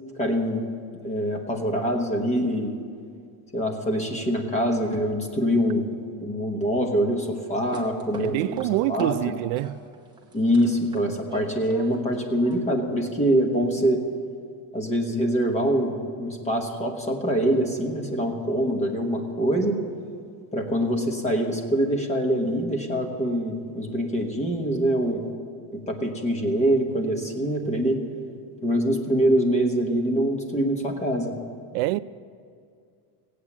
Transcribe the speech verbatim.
ficarem é, apavorados ali, sei lá, fazer xixi na casa, né? Destruir um, um móvel ali, um sofá. Comer é bem comum, sofá, inclusive, né? Isso, então essa parte é uma parte bem delicada, por isso que é bom você, às vezes, reservar um, um espaço só, só para ele, assim, né? Sei lá, um cômodo ali, alguma coisa, para quando você sair, você poder deixar ele ali, deixar com uns brinquedinhos, né? Um, um tapetinho higiênico ali, assim, né? Para ele, pelo menos nos primeiros meses ali, ele não destruir muito sua casa. É,